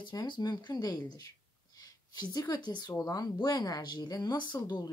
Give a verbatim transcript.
etmemiz mümkün değildir. Fizik ötesi olan bu enerjiyle nasıl doluyor?